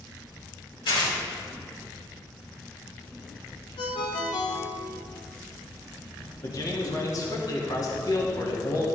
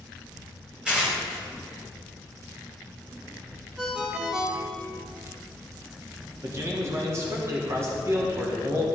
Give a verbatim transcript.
But Jimmy was running swiftly across the field toward the goal.